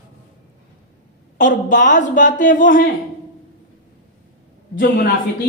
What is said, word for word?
और बाज बातें वो हैं जो मुनाफिकीन